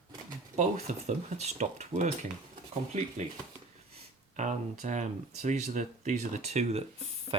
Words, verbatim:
both of them had stopped working completely. And um, so these are the these are the two that